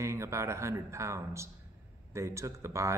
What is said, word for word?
Weighing about a hundred pounds, they took the body